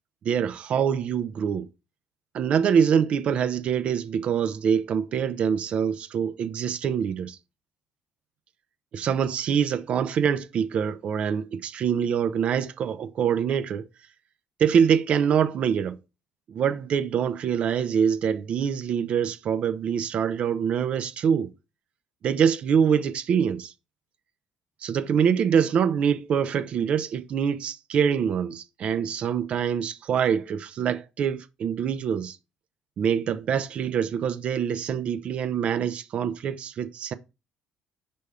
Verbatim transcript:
They are how you grow. Another reason people hesitate is because they compare themselves to existing leaders. If someone sees a confident speaker or an extremely organized co- coordinator, they feel they cannot measure up. What they don't realize is that these leaders probably started out nervous too. They just grew with experience. So the community does not need perfect leaders, it needs caring ones, and sometimes quiet, reflective individuals make the best leaders because they listen deeply and manage conflicts with sense.